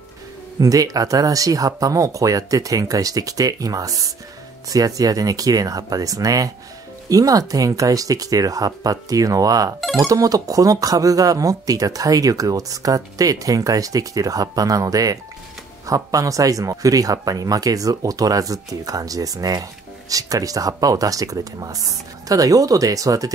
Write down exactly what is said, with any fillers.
で、新しい葉っぱもこうやって展開してきています。ツヤツヤでね、綺麗な葉っぱですね。今展開してきている葉っぱっていうのは、もともとこの株が持っていた体力を使って展開してきている葉っぱなので、葉っぱのサイズも古い葉っぱに負けず劣らずっていう感じですね。しっかりした葉っぱを出してくれてます。ただ用土で育てて